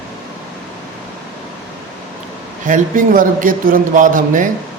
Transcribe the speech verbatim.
helping verb के तुरंत बाद हमने